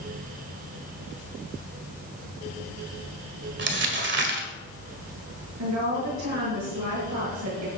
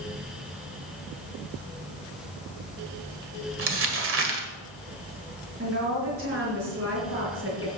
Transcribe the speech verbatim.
And all the time the sly fox had been